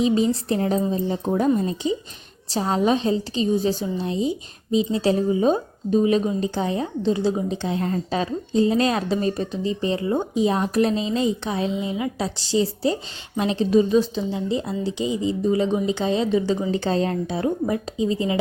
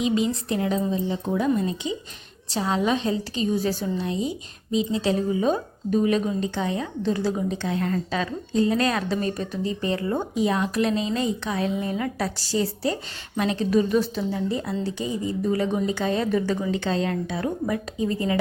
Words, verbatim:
ఈ బీన్స్ తినడం వల్ల కూడా మనకి చాలా హెల్త్కి యూజెస్ ఉన్నాయి. వీటిని తెలుగులో దూలగుండికాయ, దురదగుండికాయ అంటారు. ఇళ్ళనే అర్థమైపోతుంది ఈ పేరులో. ఈ ఆకులనైనా ఈ కాయలనైనా టచ్ చేస్తే మనకి దురద వస్తుందండి. అందుకే ఇది దూలగుండికాయ, దురదగుండికాయ అంటారు. బట్ ఇవి తినడం